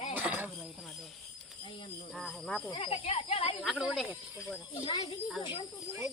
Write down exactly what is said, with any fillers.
માપું આગળ ઉડે છે